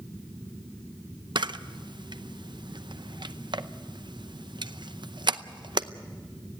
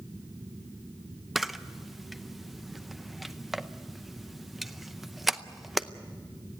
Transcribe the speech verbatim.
(no speech)